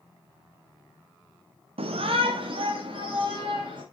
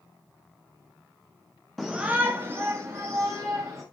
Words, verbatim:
(no speech)